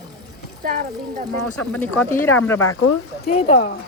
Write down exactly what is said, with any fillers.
मौसम पनि कति राम्रो भएको त्यही त